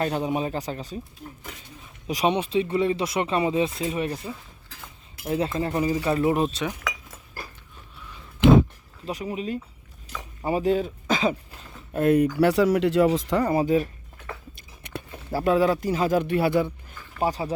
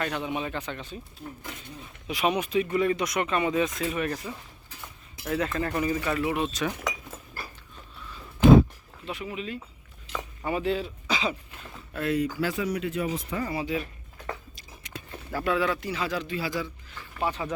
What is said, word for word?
ষাট হাজার মালের কাছাকাছি। তো সমস্ত ইটগুলো দর্শক আমাদের সেল হয়ে গেছে। এই দেখেন এখন কিন্তু গাড়ি লোড হচ্ছে। দর্শক মণ্ডলী, আমাদের এই মেজারমেন্টের যে অবস্থা, আমাদের আপনারা যারা তিন হাজার দুই হাজার পাঁচ হাজার